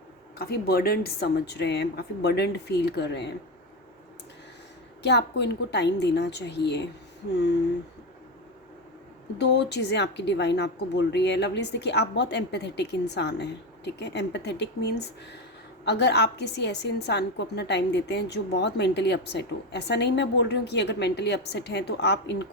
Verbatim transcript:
काफ़ी बर्डन्ड समझ रहे हैं, काफ़ी बर्डन्ड फील कर रहे हैं। क्या आपको इनको टाइम देना चाहिए? दो चीज़ें आपकी डिवाइन आपको बोल रही है लवलीज। देखिए, आप बहुत एम्पैथेटिक इंसान हैं, ठीक है। एम्पैथेटिक मीन्स अगर आप किसी ऐसे इंसान को अपना टाइम देते हैं जो बहुत मेंटली अपसेट हो, ऐसा नहीं मैं बोल रही हूँ कि अगर मेंटली अपसेट हैं तो आप इनको